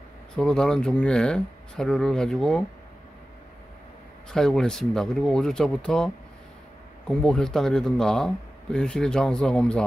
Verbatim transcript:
서로 다른 종류의 사료를 가지고 사육을 했습니다. 그리고 오 주차부터 공복 혈당이라든가 또 인슐린 저항성 검사,